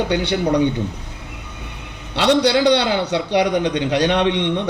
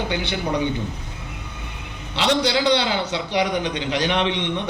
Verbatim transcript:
Pension മുടങ്ങിയിട്ടുണ്ട്. അതും തരേണ്ടതാരാണ്? സർക്കാർ തന്നെ തരും. ഖജനാവിൽ നിന്ന്